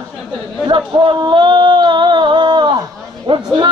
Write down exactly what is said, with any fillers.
لطف الله